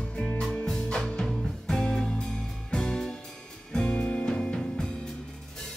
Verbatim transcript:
(no speech)